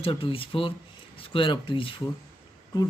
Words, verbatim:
of two is four, square of two is four, two